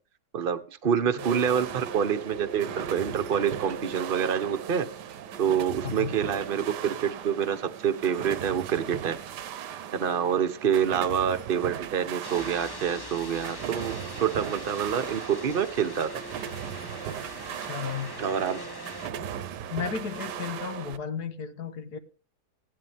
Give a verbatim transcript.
मतलब स्कूल में school level पर, कॉलेज में जैसे इंटर इंटर कॉलेज कॉम्पिटिशन्स वगैरह जो होते हैं, तो उसमें खेला है। मेरे को क्रिकेट जो मेरा सबसे फ़ेवरेट है वो क्रिकेट है, है ना? और इसके अलावा टेबल टेनिस हो गया, चेस हो गया, तो छोटा-मोटा मतलब इनको भी मैं खेलता था। अच्छा। और आप? मैं भी क्रिकेट खेलता हूँ, भोपाल में ही खेलता हूँ क्रिकेट।